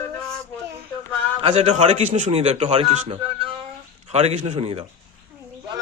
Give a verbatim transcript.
আচ্ছা একটু হরে কৃষ্ণ শুনিয়ে দাও, একটু হরে কৃষ্ণ হরে কৃষ্ণ শুনিয়ে দাও।